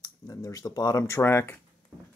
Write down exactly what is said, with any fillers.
And then there's the bottom track.